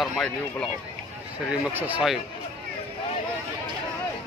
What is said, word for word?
My new blog Shri मकसद साहिब।